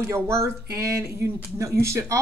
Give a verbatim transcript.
your worth, and you know you should